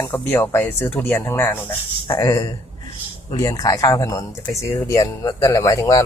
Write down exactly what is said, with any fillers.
ก็เบี้ยวไปซื้อทุเรียนข้างหน้านู่นนะเออทุเรียนขายข้างถนนจะไปซื้อทุเรียนนั่นแหละหมายถึงว่า